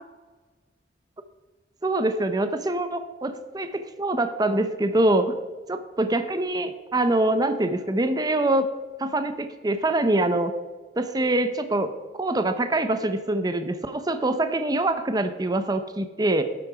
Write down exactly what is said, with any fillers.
そうですよね。私も落ち着いてきそうだったんですけど、ちょっと逆に、あの、なんていうんですか、年齢を重ねてきて、さらに、あの、私、ちょっと高度が高い場所に住んでるんで、そうするとお酒に弱くなるっていう噂を聞いて、